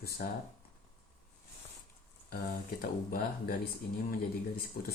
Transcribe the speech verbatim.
pusat. Uh, kita ubah garis ini menjadi garis putus